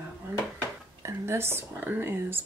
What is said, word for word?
That one. And this one is